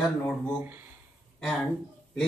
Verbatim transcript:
notebook and